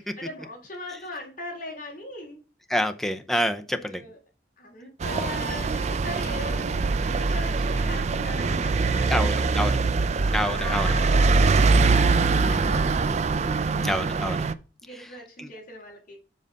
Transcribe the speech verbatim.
అంటే మోక్ష మార్గం అంటారులే గానీ ఆ! ఓకే. ఆ! చెప్పండి. ఆహ్, అంత ఇంకా ఏదైనా కొత్తగా చేస్తారేమో అవును. అనిపిస్తది. అవును. అవును. అవును. అవును. అవును. గిరిప్రదక్షిణ ఇం చేసిన వాళ్ళకి.